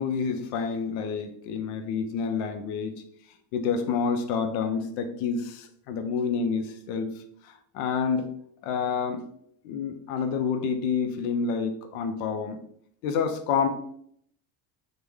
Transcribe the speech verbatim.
Movies is fine, like in my regional language, with your small stardoms. The Kiss, uh, the movie name is Self, and um, mm, another O T T film like On Power. These are com